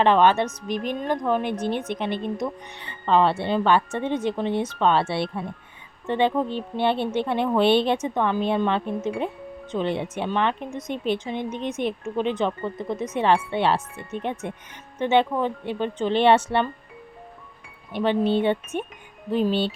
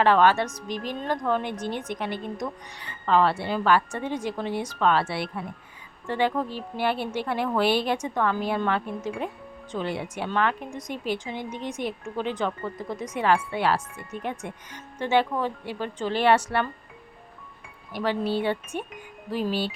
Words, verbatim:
ছাড়াও আদার্স বিভিন্ন ধরনের জিনিস এখানে কিন্তু পাওয়া যায়, এবং বাচ্চাদেরও যে কোনো জিনিস পাওয়া যায় এখানে। তো দেখো গিফট নেওয়া কিন্তু এখানে হয়েই গেছে। তো আমি আর মা কিন্তু এবারে চলে যাচ্ছি, আর মা কিন্তু সেই পেছনের দিকে সে একটু করে জব করতে করতে সে রাস্তায় আসছে, ঠিক আছে। তো দেখো এবার চলে আসলাম, এবার নিয়ে যাচ্ছি দুই মেয়েকে